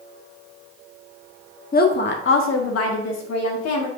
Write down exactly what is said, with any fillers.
Loquat also provided this for young families.